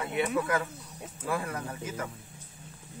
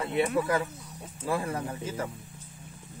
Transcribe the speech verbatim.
Y es tocarnos en la nalguita.